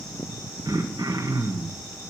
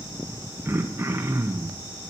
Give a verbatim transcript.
(no speech)